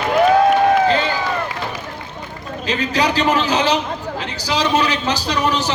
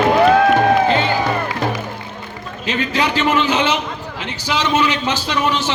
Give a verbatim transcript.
हे विद्यार्थी म्हणून झालं आणि सर म्हणून एक मास्तर म्हणून